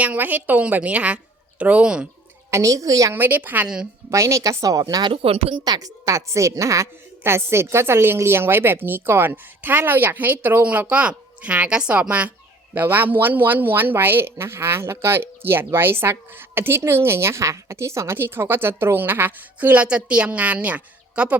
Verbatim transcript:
ยังไว้ให้ตรงแบบนี้นะคะตรงอันนี้คือยังไม่ได้พันไว้ในกระสอบนะคะทุกคนเพิ่งตัดตัดเสร็จนะคะตัดเสร็จก็จะเรียงเรียงไว้แบบนี้ก่อนถ้าเราอยากให้ตรงเราก็หากระสอบมาแบบว่าม้วนม้วนม้วนไว้นะคะแล้วก็เหยียดไว้สักอาทิตย์หนึ่งอย่างเงี้ยค่ะอาทิตย์สองอาทิตย์เขาก็จะตรงนะคะคือเราจะเตรียมงานเนี่ยก็ประ